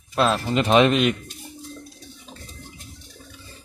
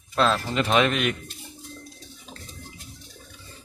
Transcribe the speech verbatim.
ป่าผมจะถอยไปอีก